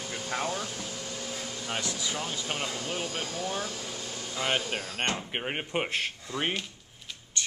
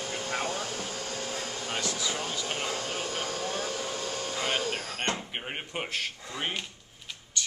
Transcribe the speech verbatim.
Good power. Nice and strong. It's coming up a little bit more. Right there. Now, get ready to push. Three,